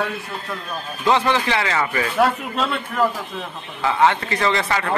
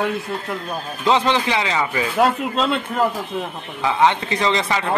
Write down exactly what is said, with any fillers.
दस बजे खिला रहे हैं यहाँ पे, दस रुपये में खिला सकते हैं यहाँ पर। आज तो किसी हो गया साठ रुपये।